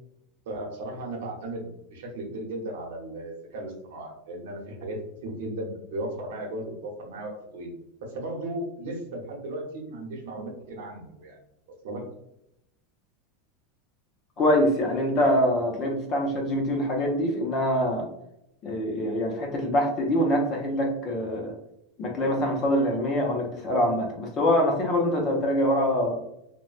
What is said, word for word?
فبصراحة أنا بعتمد بشكل كبير جدا على الذكاء الاصطناعي، لأن أنا في حاجات كتير جدا بيوفر معايا جهد وبيوفر معايا وقت طويل، بس برضه لسه لحد دلوقتي ما عنديش معلومات كتير عنه يعني. وصل لك؟ كويس. يعني انت تلاقيك بتستعمل شات جي بي تي والحاجات دي في انها آه، يعني في حته البحث دي، وانها تسهل لك آه، انك تلاقي مثلا المصادر العلميه او انك تساله عامه. بس هو نصيحه برضه انت تراجع ورا